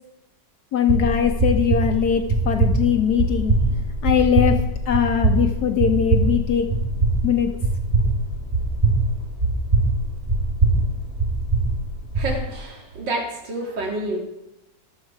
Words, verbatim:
One guy said you are late for the dream meeting. I left uh, before they made me take minutes. That's too funny.